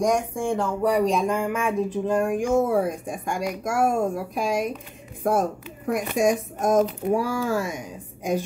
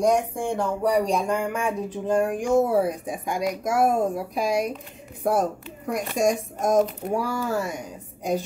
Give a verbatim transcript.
lesson. Don't worry. I learned mine. Did you learn yours? That's how that goes, okay? So, Princess of Wands. As